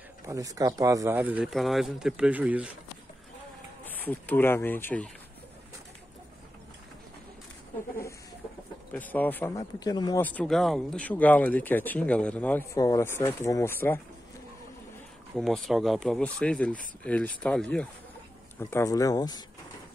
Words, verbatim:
Para não escapar as aves aí, para nós não ter prejuízo futuramente aí. O pessoal fala, mas por que não mostra o galo? Deixa o galo ali quietinho, galera. Na hora que for a hora certa eu vou mostrar. Vou mostrar o galo para vocês. Ele, ele está ali, ó. Otávio Leôncio.